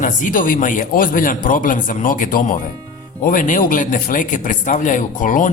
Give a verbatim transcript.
Na zidovima je ozbiljan problem za mnoge domove. Ove neugledne fleke predstavljaju kolonije